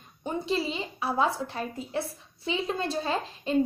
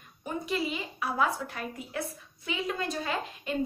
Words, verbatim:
उनके लिए आवाज़ उठाई थी। इस फील्ड में जो है इन